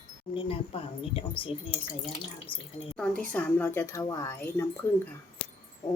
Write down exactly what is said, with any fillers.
นี่น้ำเปล่านี่เดี๋ยวอมศรีคเนย์ใส่ย่านาอมศรีคเนย์ตอนที่สามเราจะถวายน้ำผึ้งค่ะ